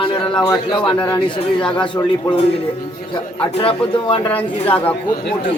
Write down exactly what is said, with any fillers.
वानराला वाटलं, वानराने सगळी जागा सोडली, पळून गेली. अठरा पद वानरांची जागा खूप मोठी.